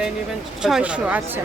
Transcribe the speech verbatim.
ছয়শো। আচ্ছা